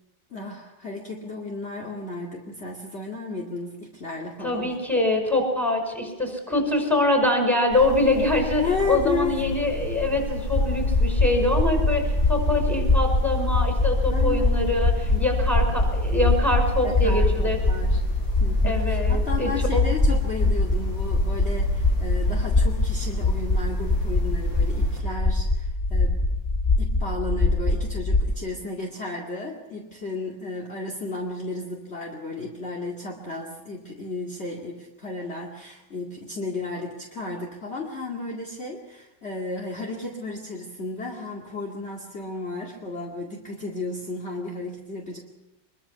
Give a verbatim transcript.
Daha hareketli oyunlar oynardık. Mesela siz oynar mıydınız iplerle falan? Tabii ki Topaç, işte scooter sonradan geldi. O bile gerçi o zaman yeni, evet, çok lüks bir şeydi ama hep böyle Topaç, ip atlama, işte top oyunları, yakar ka- yakar top diye Yakar geçiyordu. Evet. toplar. Hı hı. Evet, Hatta e, ben çok şeylere çok bayılıyordum. Bu böyle e, daha çok kişili oyunlar, grup oyunları, böyle ipler, e, ip bağlanırdı, böyle iki çocuk içerisine geçerdi. İpin e, arasından birileri zıplardı, böyle iplerle çapraz, ip e, şey ip paralel, ip içine girerdik, çıkardık falan. Hem böyle şey e, hareket var içerisinde, hem koordinasyon var falan, böyle dikkat ediyorsun hangi hareketi yapacak